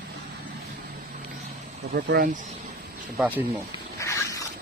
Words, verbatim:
Preference sa basin mo.